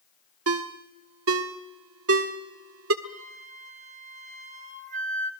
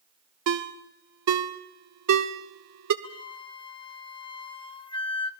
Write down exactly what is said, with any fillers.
(no speech)